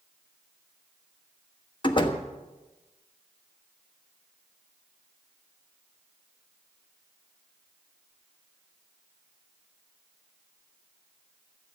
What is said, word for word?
(no speech)